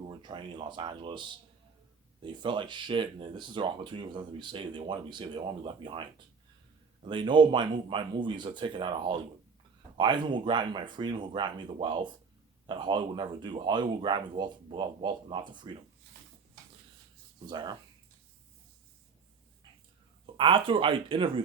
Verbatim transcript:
who were training in Los Angeles. They felt like shit, and this is their opportunity for them to be saved. They want to be saved. They don't want to be left behind. And they know my my movie is a ticket out of Hollywood. Ivan will grant me my freedom, will grant me the wealth that Hollywood will never do. Hollywood will grant me the wealth, wealth, wealth but not the freedom. So after I interviewed